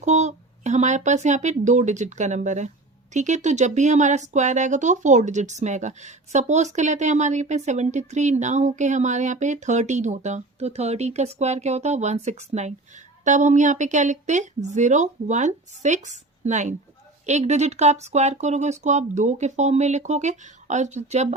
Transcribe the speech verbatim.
देखो हमारे पास यहाँ पे दो डिजिट का नंबर है, ठीक है, तो जब भी हमारा स्क्वायर आएगा तो वो फोर डिजिट्स में आएगा। सपोज कर लेते हैं हमारे यहाँ पे सेवेंटी थ्री ना होके हमारे यहाँ पे थर्टीन होता, तो थर्टीन का स्क्वायर क्या होता, वन सिक्स नाइन। तब हम यहाँ पे क्या लिखते हैं, जीरो वन सिक्स नाइन। एक डिजिट का आप स्क्वायर करोगे उसको आप दो के फॉर्म में लिखोगे, और जब